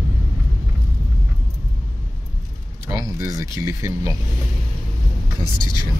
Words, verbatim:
Oh, this is the Kilifi no constituency.